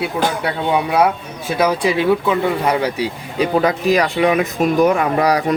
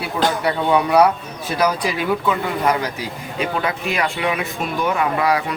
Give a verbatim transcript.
Product দেখাবো আমরা, সেটা হচ্ছে রিমোট কন্ট্রোল ঝাড়বাতি। এই প্রোডাক্টটি আসলে অনেক সুন্দর। আমরা এখন